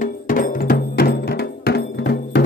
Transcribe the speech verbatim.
(no speech)